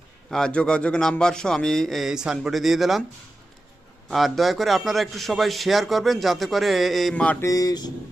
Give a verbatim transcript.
আর যোগাযোগ নাম্বার সহ আমি এই সাইনবোর্ডে দিয়ে দিলাম। আর দয়া করে আপনারা একটু সবাই শেয়ার করবেন, যাতে করে এই মাটি